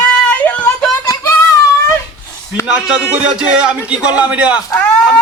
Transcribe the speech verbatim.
বিনা চাদু করে আছে আমি কি করলাম এটা